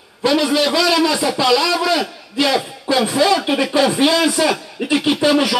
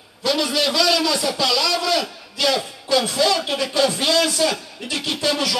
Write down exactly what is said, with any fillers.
Vamos levar a nossa palavra de conforto, de confiança e de que estamos juntos.